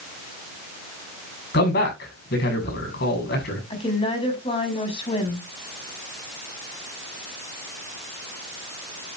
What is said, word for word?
Come back, the caterpillar called after her. I can neither fly nor swim.